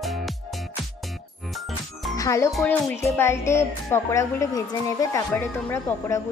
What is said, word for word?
ভালো করে উল্টে পাল্টে পকোড়াগুলো ভেজে নেবে। তারপরে তোমরা পকোড়াগুলো